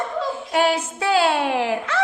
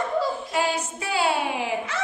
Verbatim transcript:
Esther.